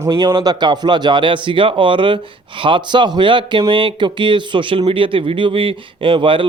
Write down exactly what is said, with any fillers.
ਹੋਈਆਂ ਉਹਨਾਂ ਦਾ ਕਾਫਲਾ ਜਾ ਰਿਹਾ ਸੀਗਾ। ਔਰ ਹਾਦਸਾ ਹੋਇਆ ਕਿਵੇਂ, ਕਿਉਂਕਿ ਸੋਸ਼ਲ ਮੀਡੀਆ ਤੇ ਵੀਡੀਓ ਵੀ ਵਾਇਰਲ